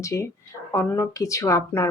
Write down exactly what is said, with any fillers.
যে অন্য কিছু আপনার